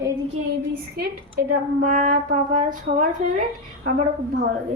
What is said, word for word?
এদিকে এই বিস্কিট, এটা মা বাবা সবার ফেভারিট, আমারও খুব ভালো লাগে।